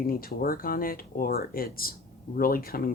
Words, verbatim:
need to work on it, or it's really coming